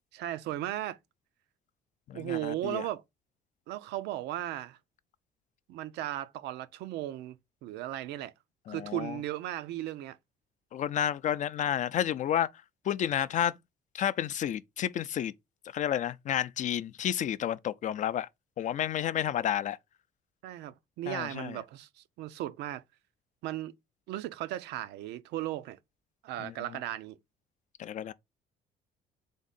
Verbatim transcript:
ใช่สวยมากโอ้โหบรรยากาศดีอ่ะแล้วแบบแล้วเขาบอกว่ามันจะตอนละชั่วโมงหรืออะไรเนี่ยแหละอ๋อคือทุนเยอะมากพี่เรื่องเนี้ยก็น่าก็น่านะถ้าสมมติว่าพูดจริงนะถ้าถ้าเป็นสื่อที่เป็นสื่อเขาเรียกอะไรนะงานจีนที่สื่อตะวันตกยอมรับอ่ะผมว่าแม่งไม่ใช่ไม่ธรรมดาแหละใช่ครับนิใช่ใช่ยายมันแบบมันสุดมากมันรู้สึกเขาจะฉายทั่วโลกเนี่ยเอ่ออืกรกฎามนี้แต่ก็ได้